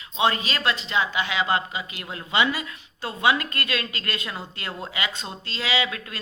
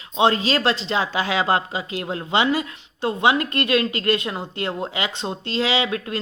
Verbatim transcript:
और ये बच जाता है अब आपका केवल वन। तो वन की जो इंटीग्रेशन होती है वो एक्स होती है बिटवीन